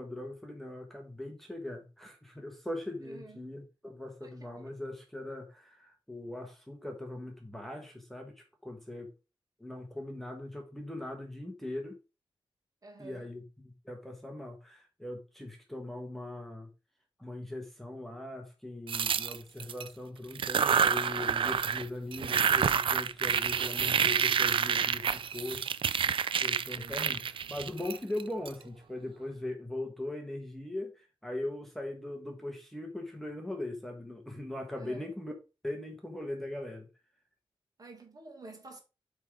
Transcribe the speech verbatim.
Droga, eu falei, não, eu acabei de chegar. Eu só cheguei Hum, aqui, tô passando Poxa mal, mas vida. acho que era o açúcar tava muito baixo, sabe? Tipo, quando você não come nada, não tinha comido nada o dia inteiro, e Aham. aí ia passar mal. Eu tive que tomar uma, uma injeção lá, fiquei em observação por um tempo, aí eu liguei pros meus amigos, falei que tinha que alguém, pelo amor de Deus, eu sozinho aqui nesse sufoco. Então tá ruim. Mas o bom é que deu bom, assim, tipo, aí depois veio- voltou a energia, aí eu saí do, do postinho e continuei no rolê, sabe? Não, não acabei nem Aham. com o meu rolê, nem com o rolê da galera. Ai, que bom, mas passou.